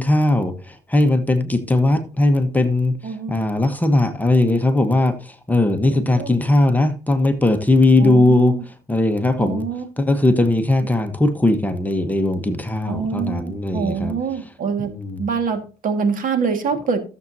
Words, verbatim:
ข้าว ให้มันเป็นกิจวัตร ให้มันเป็น อ่า ลักษณะ อะไรอย่างงี้ครับผมว่า เอ่อ นี่คือการกินข้าวนะ ต้องไม่เปิดทีวีดู อืม อะไรอย่างเงี้ยครับผอ๋ม อ ก็คือจะมีแค่การพูดคุยกันใน ในวงกินข้าอ๋อ วเท่านั้น อะไรออ๋อ ย่างงี้ครับ โอ๊ย แบอืบม บ้านเราตรงกันข้ามเลย ชอบเปิด